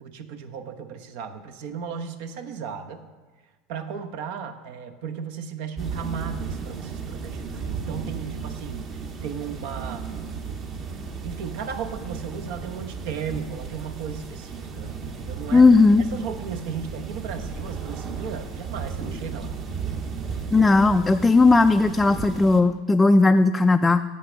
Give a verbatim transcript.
o tipo de roupa que eu precisava. Eu precisei ir numa loja especializada para comprar, é, porque você se veste em camadas para você se proteger. Então tem, tipo assim, tem uma... Enfim, cada roupa que você usa, ela tem um monte térmico, ela tem uma coisa específica. Entendeu? Não é? Uhum. Essas roupinhas que a gente tem aqui no Brasil, as bolsinhas, jamais, você não chega lá. Não, eu tenho uma amiga que ela foi pro... pegou o inverno do Canadá.